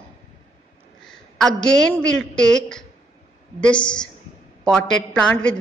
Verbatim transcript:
Again we'll take this potted plant with